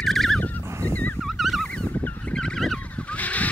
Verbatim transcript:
(no speech)